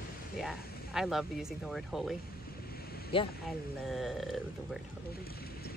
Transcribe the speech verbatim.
Yeah, I love using the word holy. Yeah. I love the word holy.